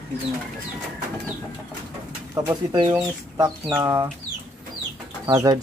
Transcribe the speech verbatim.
Tapos ito yung stock na hazard